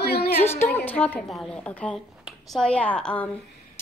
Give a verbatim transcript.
Just don't talk about it, okay? So yeah, um,